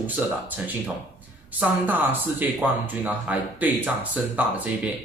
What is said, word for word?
无色的陈信同。三大世界冠军呢来对战深大的这一边，